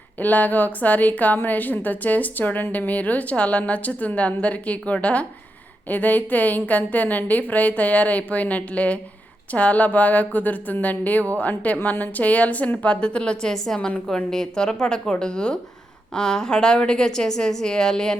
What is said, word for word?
ఇలాగ ఒకసారి ఈ కాంబినేషన్తో చేసి చూడండి, మీరు చాలా నచ్చుతుంది అందరికీ కూడా. ఇదైతే ఇంకంతేనండి, ఫ్రై తయారైపోయినట్లే. చాలా బాగా కుదురుతుందండి. అంటే మనం చేయాల్సిన పద్ధతిలో చేసామనుకోండి, త్వరపడకూడదు, హడావిడిగా చేసేసేయాలి అని